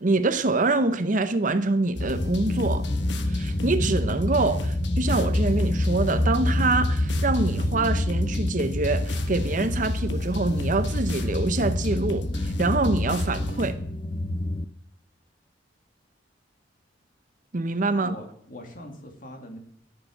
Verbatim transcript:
你的首要任务肯定还是完成你的工作，你只能够就像我之前跟你说的，当他让你花了时间去解决给别人擦屁股之后，你要自己留下记录，然后你要反馈，你明白吗？我我上次发的那